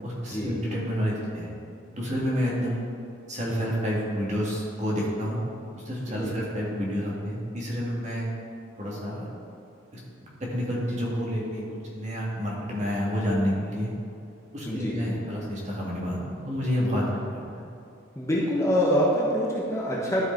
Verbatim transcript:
उससे जी। एंटरटेनमेंट वाली चीज़ें हैं। दूसरे में मैं एकदम सेल्फ हेल्प टाइप वीडियोज़ को देखता हूँ, उससे सेल्फ जी। हेल्प टाइप वीडियोज़ आते हैं। तीसरे में मैं थोड़ा-सा इस टेक्निकल चीज़ों को लेके कुछ नया मार्केट में आया है वो जानने के लिए, उसके लिए जी। मैं अलग से एक्स्ट्रा समय निकालता हूँ। तो मुझे ये बहुत अच्छा लगता है। बिल्कुल अ, आपका अप्रोच कितना अच्छा